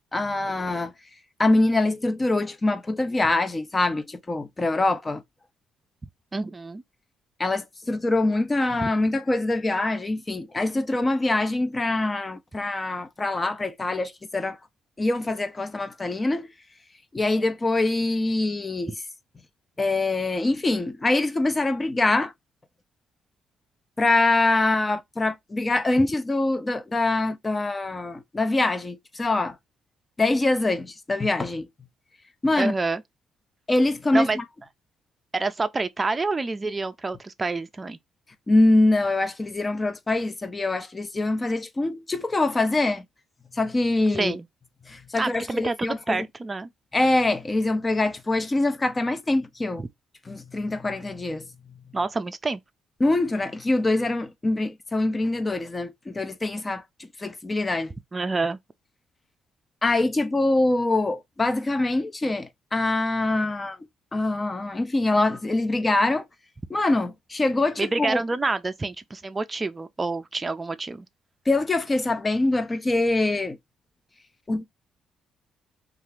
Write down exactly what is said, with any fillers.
a, a menina, ela estruturou, tipo, uma puta viagem, sabe? Tipo, pra Europa. Uhum. Ela estruturou muita, muita coisa da viagem, enfim. Ela estruturou uma viagem pra, pra, pra lá, pra Itália. Acho que eles era, iam fazer a Costa Amalfitalina. E aí depois. é, enfim, aí eles começaram a brigar pra, pra brigar antes do, da, da, da, da viagem. Tipo, sei lá, dez dias antes da viagem. Mano, Aham. eles Não, mas começaram. era só pra Itália ou eles iriam pra outros países também? Não, eu acho que eles iram para outros países, sabia? Eu acho que eles iam fazer tipo um. Tipo o que eu vou fazer? Só que. Sei. Só Ah, que eu porque acho que também tá eles tudo iam fazer. perto, né? É, eles iam pegar, tipo, eu acho que eles iam ficar até mais tempo que eu. Tipo, uns trinta, quarenta dias. Nossa, muito tempo. Muito, né? Que os dois eram, empre- são empreendedores, né? Então eles têm essa, tipo, flexibilidade. Aham. Aí, tipo, basicamente, a, a, enfim, ela, eles brigaram. Mano, chegou, E brigaram tipo, do nada, assim, tipo, sem motivo. Ou tinha algum motivo. pelo que eu fiquei sabendo, é porque